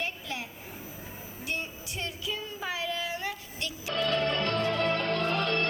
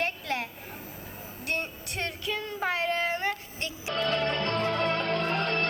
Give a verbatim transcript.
Bekle. Türk'ün bayrağını dik...